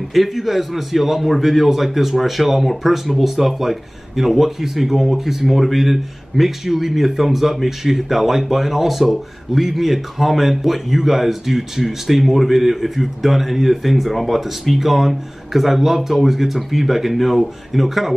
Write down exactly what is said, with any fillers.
If you guys want to see a lot more videos like this where I share a lot more personable stuff, like, you know, what keeps me going, what keeps me motivated, make sure you leave me a thumbs up, make sure you hit that like button. Also, leave me a comment what you guys do to stay motivated, if you've done any of the things that I'm about to speak on, because I'd love to always get some feedback and know, you know, kind of